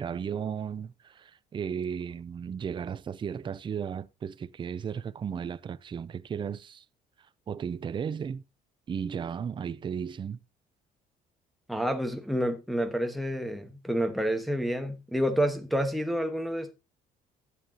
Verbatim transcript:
avión, eh, llegar hasta cierta ciudad, pues que quede cerca como de la atracción que quieras o te interese, y ya ahí te dicen. Ah, pues me, me parece, pues me parece bien. Digo, ¿tú has, tú has ido a alguno de estos?